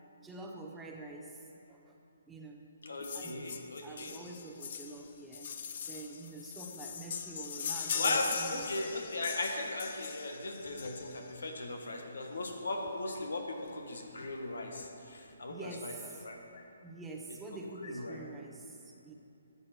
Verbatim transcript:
Jollof or fried rice, you know. I, Okay, I would okay. always go for jollof, yeah. Then, you know, stuff like Messi or Ronaldo, you Why? know. Yeah, okay. I, I can actually uh, these days I think I prefer jollof rice because most what mostly what people cook is grilled rice. I won't classify it as fried. Yes, It's what they cooked cook is grilled green rice. rice.